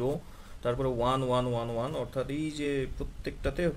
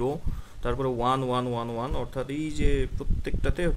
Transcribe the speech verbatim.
তারপরে one one one one অর্থাৎ এই যে প্রত্যেকটাতে